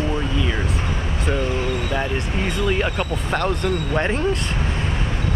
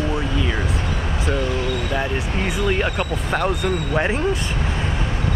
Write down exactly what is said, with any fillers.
four years. So that is easily a couple thousand weddings.